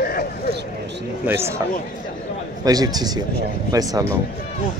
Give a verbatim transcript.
الله يسخر الله يجيب تيسير الله يسهل لهم.